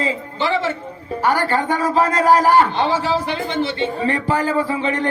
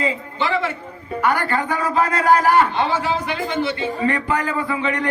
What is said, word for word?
बरोबर. अरे खर्च रुपयाने राहिला आवाज आवाज सगळी बंद होती. मी पहिल्यापासून गडीला